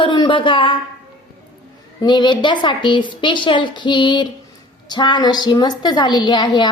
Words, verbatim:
करून बघा. नैवेद्यासाठी स्पेशल खीर छान अशी मस्त झालेली आहे.